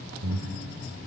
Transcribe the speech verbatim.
(no speech)